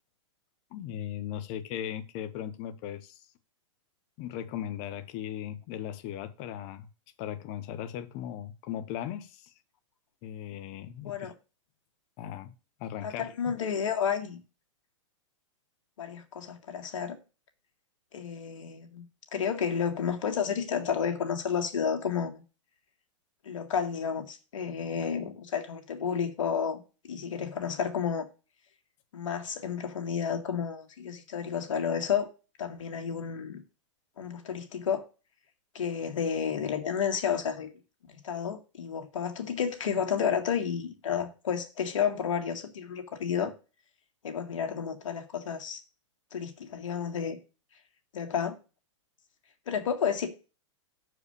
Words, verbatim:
Eh, no sé qué, qué de pronto me puedes recomendar aquí de la ciudad para, pues, para comenzar a hacer como, como planes eh, y pues Bueno, a acá arrancar. en Montevideo hay varias cosas para hacer. Eh, Creo que lo que más puedes hacer es tratar de conocer la ciudad como local, digamos. Eh, usar el transporte público y si querés conocer como más en profundidad como sitios históricos o algo de eso, también hay un, un bus turístico que es de, de la intendencia, o sea, de- del estado, y vos pagas tu ticket, que es bastante barato, y nada, pues te llevan por varios, tiene un recorrido, y puedes mirar como todas las cosas turísticas, digamos, de, de acá. Pero después puedes ir.